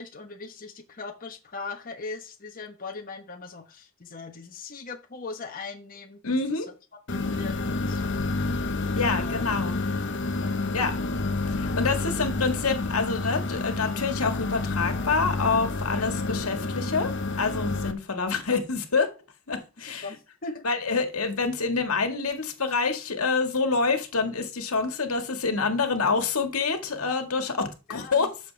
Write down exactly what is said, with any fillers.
und wie wichtig die Körpersprache ist, diese Embodiment, wenn man so diese, diese Siegerpose einnimmt. Mhm. Das so ja, genau. Ja. Und das ist im Prinzip, also ne, natürlich auch übertragbar auf alles Geschäftliche, also sinnvollerweise. Weil äh, wenn es in dem einen Lebensbereich äh, so läuft, dann ist die Chance, dass es in anderen auch so geht, äh, durchaus groß.